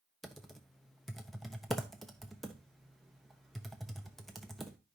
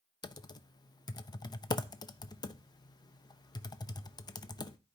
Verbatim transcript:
(no speech)